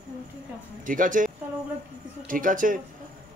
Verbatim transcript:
ঠিক আছে ঠিক আছে ঠিক আছে